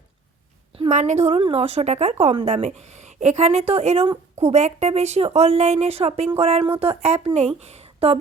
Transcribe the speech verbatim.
মানে ধরুন নশো টাকার কম দামে। এখানে তো এরম খুব একটা বেশি অনলাইনে শপিং করার মতো অ্যাপ নেই, তবে